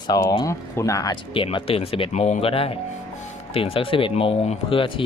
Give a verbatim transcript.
สองคุณอาอาจจะเปลี่ยนมาตื่นสิบเอ็ดโมงก็ได้ตื่นสักสิบเอ็ดโมงเพื่อที่